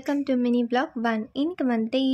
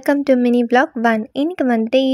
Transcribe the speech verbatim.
Welcome to mini black one. இன்னைக்கு வந்துட்டு